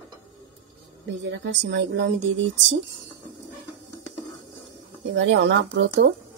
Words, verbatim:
ভেজে রাখা সিমাইগুলো আমি দিয়ে দিচ্ছি। এবারে অনবরত